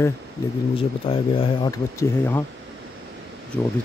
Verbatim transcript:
लेकिन मुझे बताया गया है आठ बच्चे हैं यहाँ जो अभी